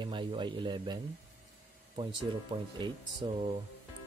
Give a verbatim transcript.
M I U I eleven point zero point eight. So